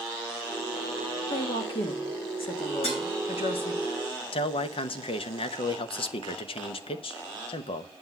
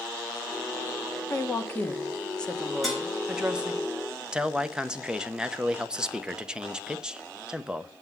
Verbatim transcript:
"Pray walk in," said the lawyer, addressing. Tell why concentration naturally helps the speaker to change pitch, tempo,